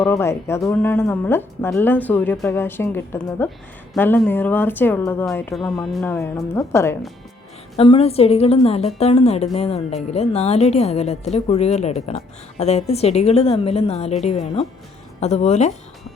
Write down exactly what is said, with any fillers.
കുറവായിരിക്കും. അതുകൊണ്ടാണ് നമ്മൾ നല്ല സൂര്യപ്രകാശം കിട്ടുന്നതും നല്ല നീർവാർച്ചയുള്ളതുമായിട്ടുള്ള മണ്ണ് വേണമെന്ന് പറയണം. നമ്മൾ ചെടികൾ നിലത്താണ് നടുന്നതെന്നുണ്ടെങ്കിൽ നാലടി അകലത്തിൽ കുഴികളെടുക്കണം. അതായത് ചെടികൾ തമ്മിൽ നാലടി വേണം. അതുപോലെ